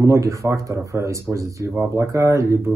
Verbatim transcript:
Многих факторов использовать либо облака, либо